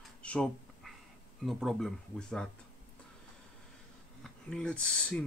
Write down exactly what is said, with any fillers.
so no problem with that. Let's see